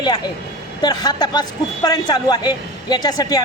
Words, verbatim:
आहेत. तर हा तपास कुठपर्यंत चालू आहे याच्यासाठी